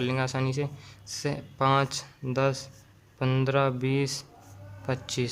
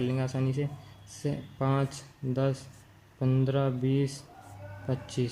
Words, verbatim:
लेंगे आसानी से से पाँच, दस, पंद्रह, बीस, पच्चीस।